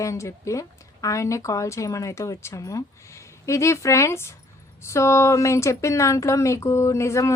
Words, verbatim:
అని చెప్పి ఆయన్నే కాల్ చేయమని అయితే వచ్చాము. ఇది ఫ్రెండ్స్. సో మేము చెప్పిన దాంట్లో మీకు నిజం